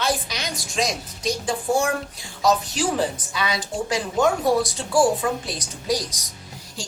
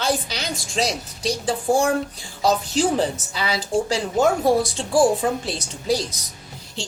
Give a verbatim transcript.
size and strength take the form of humans and open wormholes to go from place to place. He